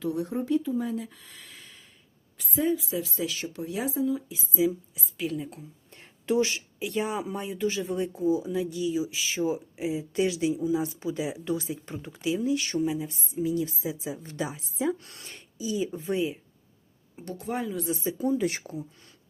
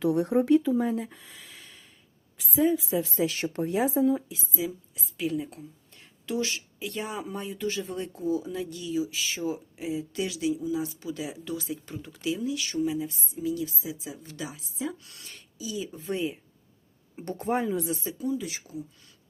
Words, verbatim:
побутових робіт у мене. Все-все-все, що пов'язано із цим спільником. Тож, я маю дуже велику надію, що тиждень у нас буде досить продуктивний, що в мене, мені все це вдасться. І ви буквально за секундочку